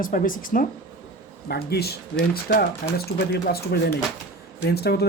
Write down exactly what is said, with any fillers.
five by six না, ভাগ্যিস রেঞ্জটা মাইনাস টু বাই থেকে প্লাস টু বাই যায় নাই, রেঞ্জটা কত